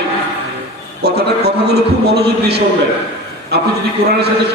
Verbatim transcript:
কথাটা কথাগুলো খুব মনোযোগ দিয়ে শুনবেন। আপনি যদি কোরআনের সাথে